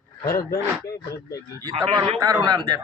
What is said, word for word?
ભરતભાઈ કેવી ભરતભાઈ તમારું તારું નામ દે